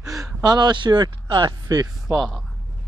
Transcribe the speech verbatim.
Han har kört, äh fy fan.